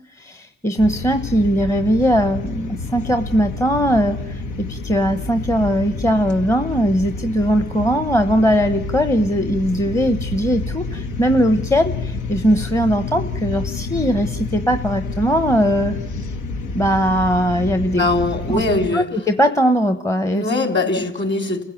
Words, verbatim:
Et je me souviens qu'il les réveillait à cinq heures du matin, heu, et puis qu'à cinq heures et quart, heu, vingt, ils étaient devant le Coran avant d'aller à l'école et ils et ils devaient étudier et tout, même le week-end et je me souviens d'entendre que genre s'ils récitaient pas correctement, heu, bah, il y avait des Bah, on oui, heu, qui étaient pas tendres quoi et c Ouais, bah, je connais ce